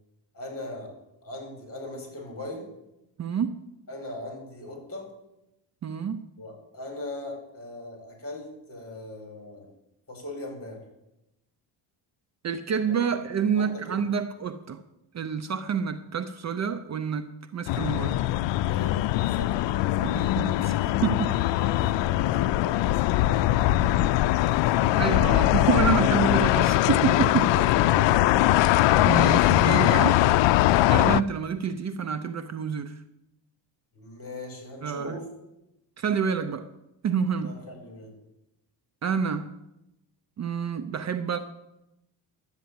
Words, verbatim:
انا عندي انا ماسك الموبايل. مم. انا عندي قطة. مم. وانا آه، اكلت آه، فاصوليا امبارح. الكذبة إنك عندك ايه؟ عندك قطة. الصح إنك كلت فاصوليا وإنك ماسك الموبايل. ايوه صح، صح. أيوة وأنا ما كملتش. كده أنت لما جبتش دي فأنا هعتبرك لوزر. ماشي هنشوف. آه، خلي بالك بقى. المهم، هخلي بالي. أنا مم، بحب